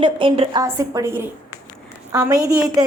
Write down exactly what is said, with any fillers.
என்று ஆசைப்படுகிறேன். அமைதியை